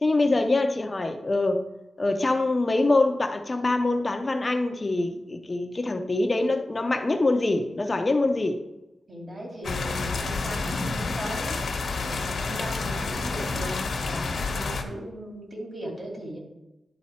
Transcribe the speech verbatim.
Thế nhưng bây giờ nhá, chị hỏi, ừ, ở trong mấy môn toán, trong ba môn toán văn anh thì cái, cái, cái thằng Tý đấy nó nó mạnh nhất môn gì, nó giỏi nhất môn gì? Thì đấy thì tiếng Việt đấy thì